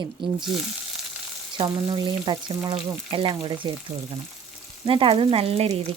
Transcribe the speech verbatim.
ഇഞ്ചിയും ചുമന്നുള്ളിയും പച്ചമുളകും എല്ലാം കൂടെ ചേർത്ത് കൊടുക്കണം. എന്നിട്ട് അത് നല്ല രീതിക്ക്